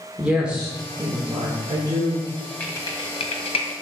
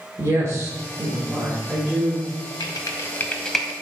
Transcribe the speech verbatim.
Yes, I do.